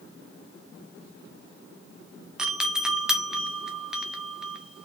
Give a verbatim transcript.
(no speech)